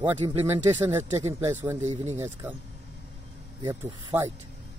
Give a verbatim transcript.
What implementation has taken place when the evening has come? We have to fight